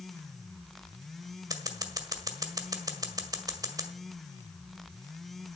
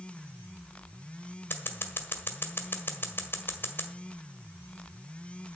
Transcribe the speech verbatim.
(no speech)